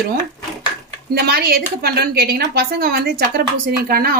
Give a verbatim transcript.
இந்த மாதிரி எதுக்கு பண்ணுறோன்னு கேட்டிங்கன்னா, பசங்க வந்து சக்கரை பூசணிக்காய்னா